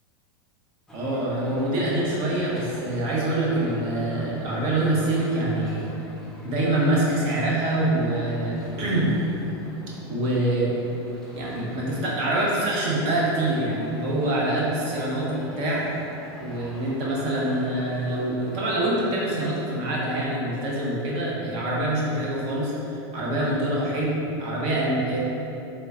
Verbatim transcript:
آه، هو موديل قديم شوية بس عايز أقول لك ال- العربية الهوندا سيفيك يعني دايما ماسكة سعرها و و يعني ما تفتح العربية ما تفتحش بقها كتير، يعني هو على قد الصيانات وبتاع. وإن أنت مثلا لو طبعا لو أنت بتعمل صيانتك في ميعادها يعني وملتزم وكده، هي عربية مش متعبة خالص. عربية موتورها حلو، عربية أم...